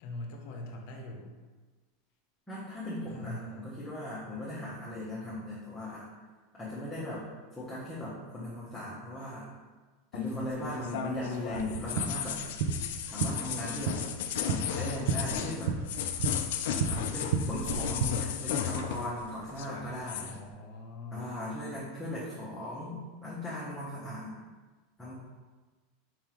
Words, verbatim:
เออมันก็พอจะทำได้อยู่ถ้าถ้าเป็นผมนะผมก็คิดว่าผมก็จะหาอะไรอย่างนั้นทำเลยแต่ว่าอาจจะไม่ได้แบบโฟกัสแค่แบบคนทำความสะอาดเพราะว่าแต่เป็นคนไร้บ้านมันมันยังมีแรงมันสามารถแบบสามารถทำงานที่แบบได้แรงได้เช่นแบบขนของเป็นอุปกรณ์ก่อสร้างก็ได้อ่าช่วยกันช่วยแบกของล้างจานทำความสะอาดทำ